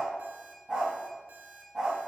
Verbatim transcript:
(no speech)